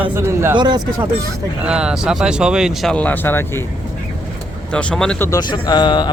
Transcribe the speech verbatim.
আলহামদুলিল্লাহ ধরে আজকে সাতাশ হবে ইনশাআল্লাহ আশা রাখি। তো সম্মানিত দর্শক